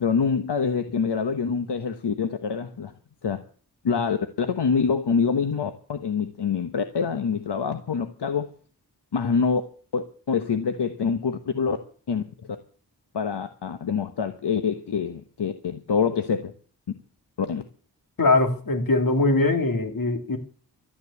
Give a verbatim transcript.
pero nunca, desde que me gradué, yo nunca he ejercido esa carrera. La- o sea, la, la trato conmigo, conmigo mismo, en mi, en mi empresa, en mi trabajo, en lo que hago, más no puedo decirte que tengo un currículo en- o sea, para ah, demostrar que, que, que- que todo lo que sé, lo tengo. Claro, entiendo muy bien